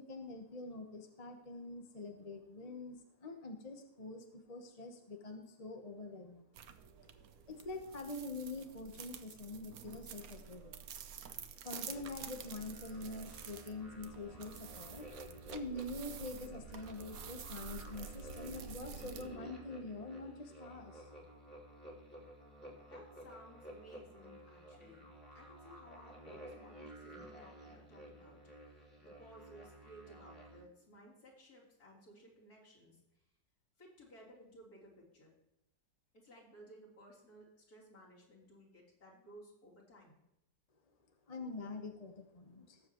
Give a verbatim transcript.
It can help you notice patterns, celebrate wins, and adjust course before stress becomes so overwhelming. It's like having a mini coaching session with yourself every day. Combine that with mindfulness, routines, and social support, and then you create a sustainable stress management system that works over month and year, not just hours. That sounds amazing, actually. And somehow makes me explain that I talked about. Pauses, creative outlets, mindset shifts, and social connections fit together into a bigger picture. It's like building a personal stress management toolkit that grows over time. I'm glad you got the point.